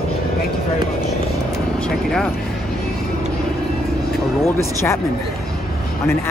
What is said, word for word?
Thank you very much. Check it out. Aroldis Chapman on an